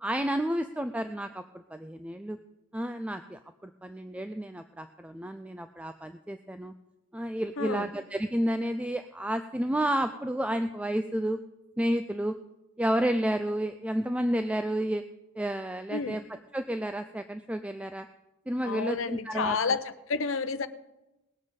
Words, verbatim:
ఆయన అనుభవిస్తూ ఉంటారు. నాకప్పుడు పదిహేను ఏళ్ళు ఆహ్, నాకు అప్పుడు పన్నెండు ఏళ్ళు నేనప్పుడు అక్కడ ఉన్నాను. నేనప్పుడు ఆ పని చేశాను. ఆహ్, ఇల్ ఆ! ఇలాగ జరిగిందనేది ఆ సినిమా అప్పుడు ఆయనకి వయసు, స్నేహితులు, ఎవరెళ్లారు, ఎంతమందెళ్లారు, ఎ ఆహ్, లేతే హ్మ్. ఫస్ట్ షోకెళ్లారా? సెకండ్ షోకెళ్లారా? సినిమాకి వెళ్ళొచ్చిన అవునండి. తర్వాత చాలా చక్కటి మెమోరీస్